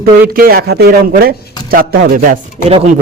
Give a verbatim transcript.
দুটো ইটকে এক হাতে এরকম করে চাপতে হবে, ব্যাস এরকম।